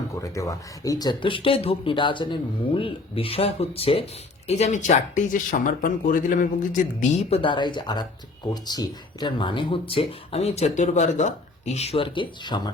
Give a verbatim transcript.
করে দেওয়া। এই চতুষ্টয় ধূপ নিরাজনের মূল বিষয় হচ্ছে এই যে আমি চারটেই যে সমর্পণ করে দিলাম এবং যে দীপ দ্বারাই যে আরাধনা করছি, এটার মানে হচ্ছে আমি চতুর্বর্গ ঈশ্বরকে সমর্পণ